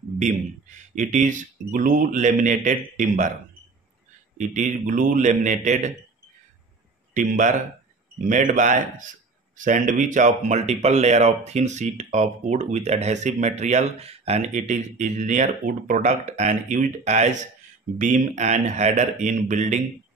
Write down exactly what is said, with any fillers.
beam. It is glue laminated timber. It is glue laminated timber made by sandwich of multiple layer of thin sheet of wood with adhesive material, and it is engineered wood product and used as beam and header in building